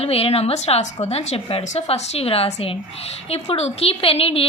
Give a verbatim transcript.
వేరే నంబర్స్ రాసుకోవద్దని చెప్పాడు. So first ఇవి రాసేయండి. ఇప్పుడు కీప్ ఎనీ